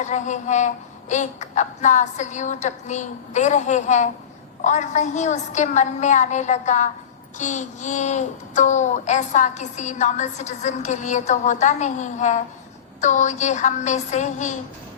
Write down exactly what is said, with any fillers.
रहे हैं, एक अपना सल्यूट अपनी दे रहे हैं और वहीं उसके मन में आने लगा कि ये तो ऐसा किसी नॉर्मल सिटीजन के लिए तो होता नहीं है, तो ये हम में से ही